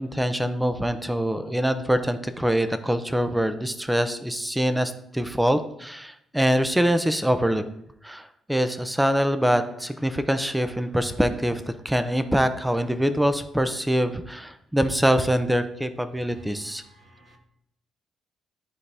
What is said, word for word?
Intention movement to inadvertently create a culture where distress is seen as default and resilience is overlooked. It's a subtle but significant shift in perspective that can impact how individuals perceive themselves and their capabilities.